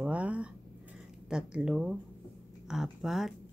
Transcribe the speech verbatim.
dalawa, tatlo, apat,